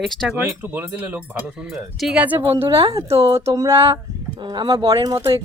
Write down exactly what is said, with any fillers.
Extra করে একটু বলে দিলে লোক ভালো শুনবে। ঠিক আছে বন্ধুরা, তো তোমরা আমার বরের মতো